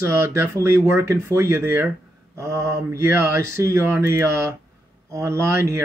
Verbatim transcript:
uh, definitely working for you there. Um, yeah, I see you on the uh, online here.